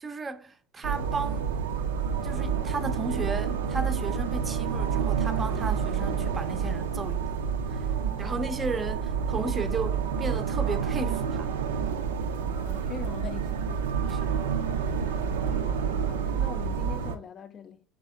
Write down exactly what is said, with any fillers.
就是他帮，就是他的同学，他的学生被欺负了之后，他帮他的学生去把那些人揍一顿，然后那些人同学就变得特别佩服他，非常佩服。是。那我们今天就聊到这里。